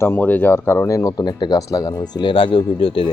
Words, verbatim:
গাছটা মরে যাওয়ার কারণে নতুন একটা গাছ লাগানো হয়েছিল, এর আগেও ভিডিওতে